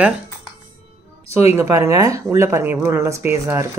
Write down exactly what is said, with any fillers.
So இங்கே பாருங்கள், உள்ளே பாருங்கள் எவ்வளோ நல்லா ஸ்பேஸாக இருக்குது.